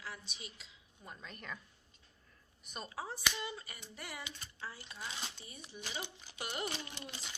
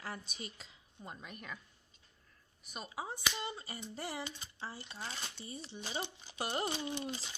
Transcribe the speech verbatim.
antique one right here. So awesome. And then I got these little bows.